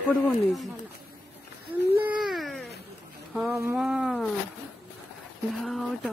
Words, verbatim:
पड़ बन हाँ माँ।